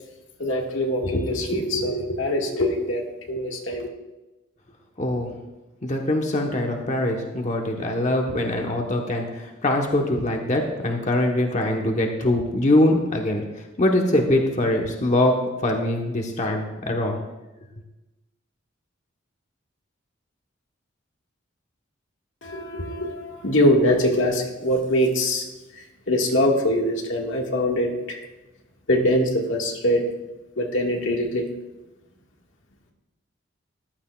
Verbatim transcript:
was actually walking the streets of Paris during their tenuous time. Oh, The Crimson Tide of Paris. Got it. I love when an author can transport you like that. I'm currently trying to get through Dune again, but it's a bit for a slog for me this time around. Dude, that's a classic. What makes it a slog for you this time? I found it a bit dense the first read, but then it really clicked.